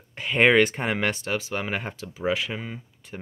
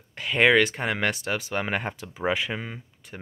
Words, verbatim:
hair is kind of messed up, so I'm gonna have to brush him to